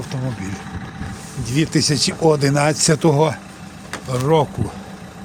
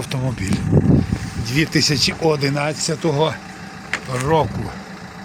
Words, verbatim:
Автомобіль дві тисячі одинадцятого року.